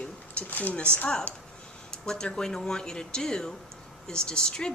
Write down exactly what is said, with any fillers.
to clean this up, what they're going to want you to do is distribute